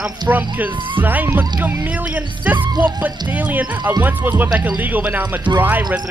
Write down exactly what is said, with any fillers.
I'm from cause I'm a chameleon, sesquipedalian. I once was Webback illegal, but now I'm a dry resident.